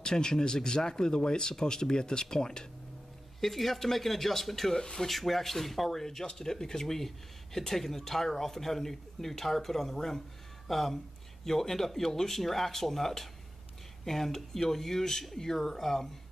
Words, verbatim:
Tension is exactly the way it's supposed to be at this point. If you have to make an adjustment to it, which we actually already adjusted it because we had taken the tire off and had a new new tire put on the rim, um, you'll end up you'll loosen your axle nut, and you'll use your um,